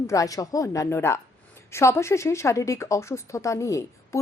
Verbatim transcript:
রায় সহ অন্যান্যরা। সভা শেষে শারীরিক অসুস্থতা নিয়ে